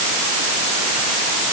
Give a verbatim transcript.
(no speech)